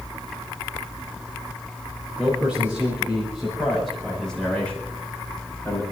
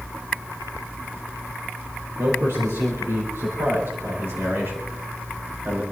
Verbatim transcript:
No person seemed to be surprised by his narration, and the